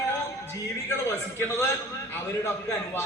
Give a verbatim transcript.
ജീവികൾ വസിക്കുന്നത് അവരുടെ ഒക്കെ അനുവാദം